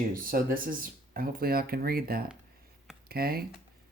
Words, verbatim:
So this is, hopefully y'all can read that. Okay.